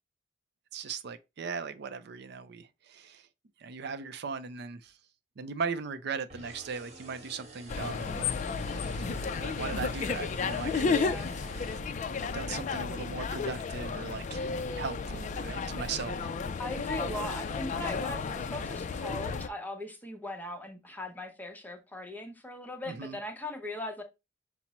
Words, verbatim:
It's just like, yeah, like whatever, you know, we you know, you have your fun and then then you might even regret it the next day. Like you might do something dumb. Damn, like, why did I do that? You know, I could've done something more productive or like help to myself. I agree a lot. I think I when I got to college, I obviously went out and had my fair share of partying for a little bit, but Mhm. then I kinda realized, like